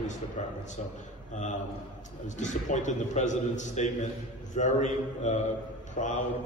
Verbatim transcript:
police department. So um, I was disappointed in the president's statement. Very uh, proud